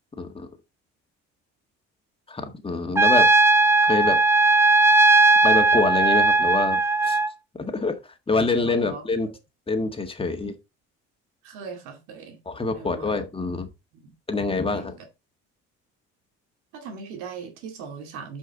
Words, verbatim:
อือ ๆ ครับ อืม แล้วแบบ เคยแบบ ไปประกวด อะไรงี้ไหมครับ? หรือว่า หรือว่าเล่น เล่นแบบเล่น ท เล่นเฉย ๆ เคยค่ะ เคย อ๋อ เคยปไปประกวดด้วย ประกวด อืม เป็นยังไงบ้างครับ? ก็ ถ้าจำไม่ผิดได้ที่ สอง หรือ สาม นี่